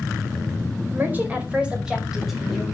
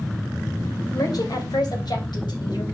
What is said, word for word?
Merchant at first objected to the